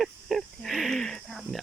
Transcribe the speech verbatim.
เนี่ย